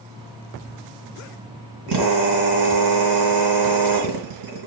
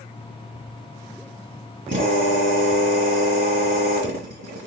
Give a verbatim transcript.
(no speech)